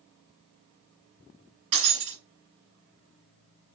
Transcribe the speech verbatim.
(no speech)